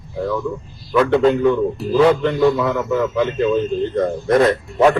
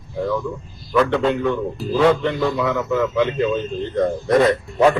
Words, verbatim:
ಯಾವುದು ದೊಡ್ಡ ಬೆಂಗಳೂರು, ಬೃಹತ್ ಬೆಂಗಳೂರು ಮಹಾನಗರ ಪಾಲಿಕೆ ಇದು ಈಗ ಬೇರೆ ವಾಟರ್